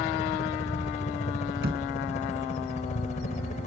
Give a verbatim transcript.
(no speech)